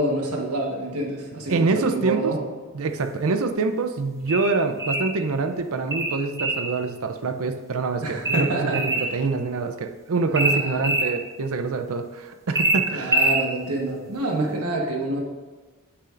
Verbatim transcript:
no es saludable, ¿me entiendes? Así En como sobre esos tiempos, todo. exacto, en esos tiempos yo era bastante ignorante y para mí podías estar saludable si estabas flaco y esto, pero no, es que yo no consumía ni proteínas ni nada, es que uno cuando es ignorante piensa que lo sabe todo. Claro, entiendo. No, más que nada que uno